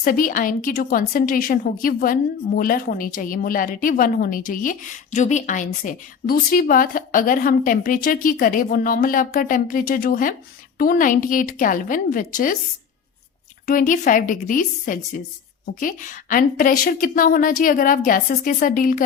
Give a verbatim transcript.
सभी आयन की जो कॉन्सेंट्रेशन होगी वन मोलर होनी चाहिए, मोलारिटी वन होनी चाहिए जो भी आयन से। दूसरी बात, अगर हम टेम्परेचर की करें, वो नॉर्मल आपका टेम्परेचर जो है to ninety eight kelvin which is twenty five degree Celsius. Okay, and pressure कितना होना चाहिए अगर आप गैसेस के साथ डील